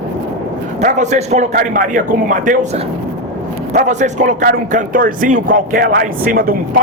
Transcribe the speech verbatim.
Para vocês colocarem Maria como uma deusa? Para vocês colocarem um cantorzinho qualquer lá em cima de um palco?